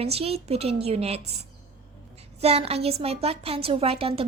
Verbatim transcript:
differentiate between units. Then I use my black pen to write down the